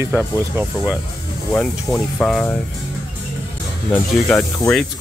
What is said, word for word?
These bad boys going for what? one twenty-five. And then dude got great